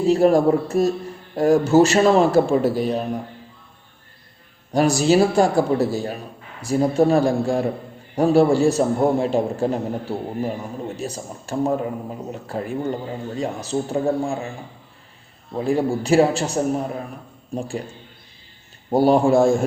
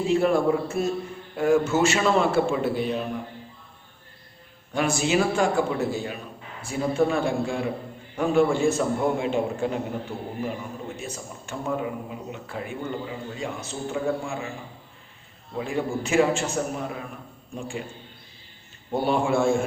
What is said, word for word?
രീതികൾ അവർക്ക് ഭൂഷണമാക്കപ്പെടുകയാണ്, അതാണ് സീനത്താക്കപ്പെടുകയാണ്. സീനത്തെന്ന അലങ്കാരം, അതെന്തോ വലിയ സംഭവമായിട്ട് അവർക്ക് തന്നെ അങ്ങനെ തോന്നുകയാണ്. നമ്മൾ വലിയ സമർത്ഥന്മാരാണ്, നമ്മൾ വളരെ കഴിവുള്ളവരാണ്, വലിയ ആസൂത്രകന്മാരാണ്, വലിയ ബുദ്ധിരാക്ഷസന്മാരാണ് എന്നൊക്കെ. വല്ലാഹു ലാ